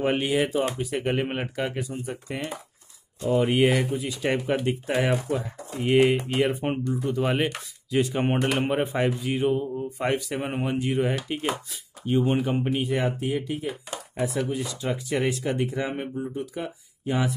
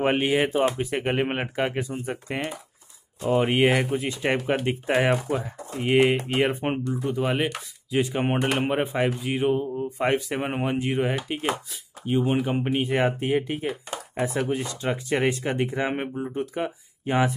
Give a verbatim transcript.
वाली है तो आप इसे गले में लटका के सुन सकते हैं। और ये है कुछ इस टाइप का दिखता है आपको ये ईयरफोन ब्लूटूथ वाले, जो इसका मॉडल नंबर है five zero five seven one zero है, ठीक है। यूबोन कंपनी से आती है, ठीक है। ऐसा कुछ स्ट्रक्चर है इसका दिख रहा है हमें ब्लूटूथ का। यहाँ से